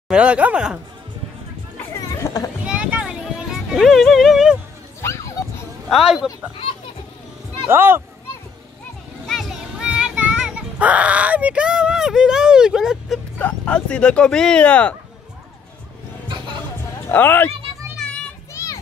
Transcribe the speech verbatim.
Mira la cámara. Mira la cámara, mira la cámara. Mira, mira, mira, mira. Ay, papá. No. Dale, muerda. Ay, mi cama, mira, ¿cuál es? Así de comida. Ay.